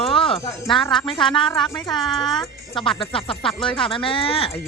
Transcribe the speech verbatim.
เออน่ารักไหมคะน่ารักไหมคะสะบัดแบบสับๆเลยค่ะแม่แม่